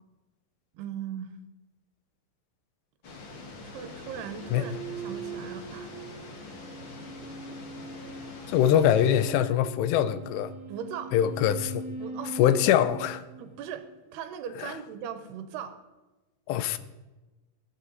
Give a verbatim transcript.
嗯，突突然突然没，想不起来了。这我总感觉有点像什么佛教的歌，浮躁，没有歌词。浮哦佛浮躁，教，呃不是，他那个专辑叫浮躁。哦，